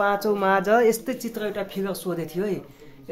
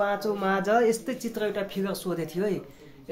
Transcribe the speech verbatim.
पाँचौँमा आज यस्तै चित्र एउटा फिगर सोधे थियो है।